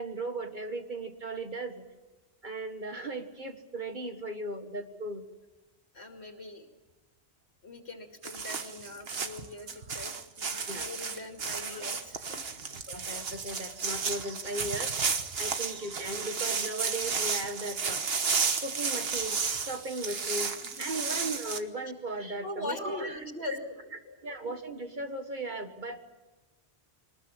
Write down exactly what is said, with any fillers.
and robot, everything it only does, and uh, it keeps ready for you the food. Uh, maybe we can expect that in a few years itself. Yeah, Maybe than five years. but I have to say that's not more than five years. I think you can because nowadays we have that uh, cooking machine, chopping machine, and even uh, even for that Oh, uh, washing the dishes. yeah, washing dishes also you have. But